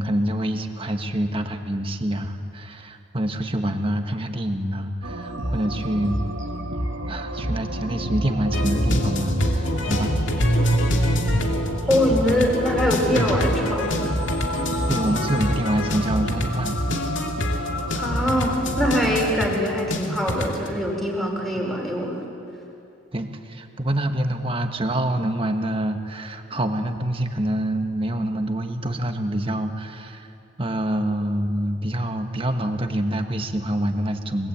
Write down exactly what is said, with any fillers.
可能就会一起快去打打游戏啊，或者出去玩啊，看看电影啊，或者去去那些类似于电玩城的地方啊，对吧？哦，你们那还有电玩城？对，我们是有个电玩城叫One One。啊，那还感觉还挺好的，就是有地方可以玩一玩。对，不过那边的话，主要能玩的好玩的东西可能没有那么多，都是那种比较，呃，比较比较老的年代会喜欢玩的那种